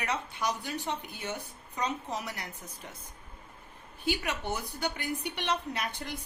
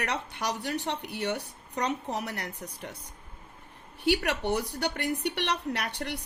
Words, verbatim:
of thousands of years from common ancestors. He proposed the principle of natural